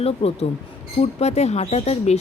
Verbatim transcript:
প্রথম ফুটপাতে হাঁটা তার বেশি